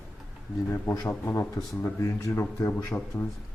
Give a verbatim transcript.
Yine boşaltma noktasında birinci noktaya boşalttınız.